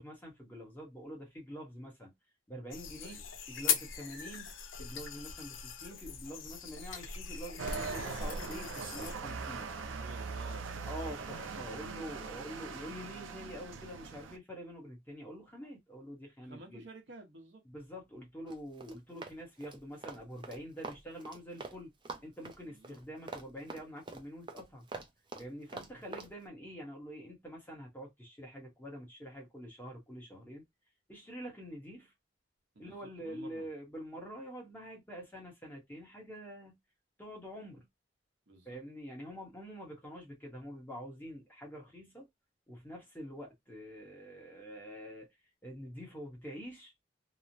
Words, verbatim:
مثلا في الجلافزات بقوله ده في جلافز مثلا ب أربعين جنيه، في جلافز ب ثمانين، في جلافز مثلا ب ستين، في جلافز مثلا ب مية وعشرين، في جلافز ب تسعة وعشرين، في ستمية وخمسين. اه فاقول له اقول له يقول لي ليه غالي قوي كده ومش عارف ايه الفرق بينه وبين التاني، اقول له خامات، اقول له دي خامات خامات جلد وشركات بالظبط. بالظبط. قلت له قلت له في ناس بياخدوا مثلا ابو أربعين ده بيشتغل معاهم زي الفل، انت ممكن استخدامك ابو أربعين ده يقعد معاك يومين ويتقطع، فاهمني؟ فانت خليك دايما ايه يعني، اقول له ايه، انت مثلا هتقعد تشتري حاجه بدل ما تشتري حاجه كل شهر كل شهرين، اشتري لك النضيف اللي هو بالظبط ال- بالمره. ال- بالمره، يقعد معاك بقى سنه سنتين، حاجه تقعد عمر، بالظبط فاهمني؟ يعني هم هم ما بيقتنعوش بكده، هم بيبقوا عاوزين حاجه رخيصه وفي نفس الوقت آه، آه، نضيفه وبتعيش،